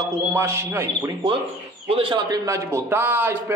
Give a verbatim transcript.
com o machinho aí. Por enquanto, vou deixar ela terminar de botar, esperar